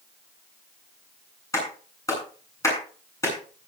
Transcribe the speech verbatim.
(no speech)